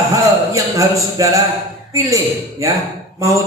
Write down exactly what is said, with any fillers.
hal yang harus saudara pilih ya, mau